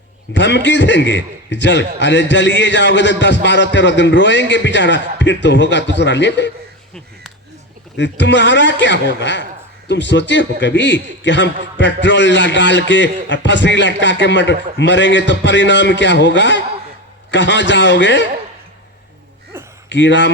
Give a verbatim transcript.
धमकी देंगे जल, अरे जलिए जाओगे तो दस बारह तेरह दिन रोएंगे बेचारा, फिर तो होगा दूसरा ले ले। तुम्हारा क्या होगा? तुम सोचे हो कभी कि हम पेट्रोल डाल के और फंसी लटका के मरेंगे तो परिणाम क्या होगा? कहां जाओगे? कीड़ा